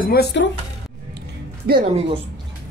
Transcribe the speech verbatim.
Les muestro. Bien amigos,